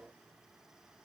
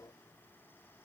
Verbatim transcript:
(no speech)